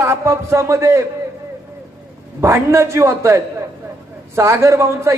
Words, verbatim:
आपापसामध्ये भांडणं जी होत आहेत, सागर भाऊंचा